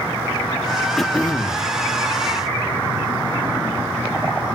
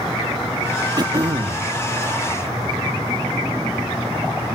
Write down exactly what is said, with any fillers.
(no speech)